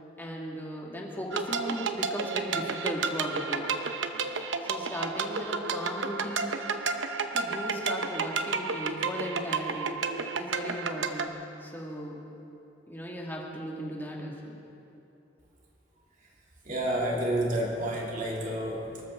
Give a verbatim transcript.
and uh, then focusing on it becomes very difficult throughout the day. So starting with a calm routine to boost our productivity for the entire day is very important. So you know you have to look into that as well. Yeah, I agree with that point. Like, uh,